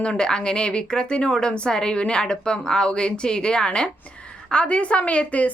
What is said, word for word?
അങ്ങനെ വിക്രത്തിനോടും സരയുവിന് അടുപ്പം ആവുകയും ചെയ്യുകയാണ്. അതേ സമയത്ത്